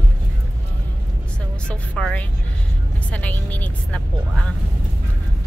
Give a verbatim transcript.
So, so far, nasa nine minutes na po ang